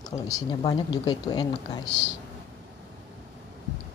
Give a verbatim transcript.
Kalau isinya banyak juga itu enak guys.